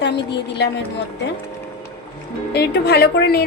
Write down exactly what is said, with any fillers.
আমি দিয়ে দিলাম এর মধ্যে একটু ভালো করে নেড়ে